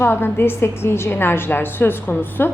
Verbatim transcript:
Şifadan destekleyici enerjiler söz konusu.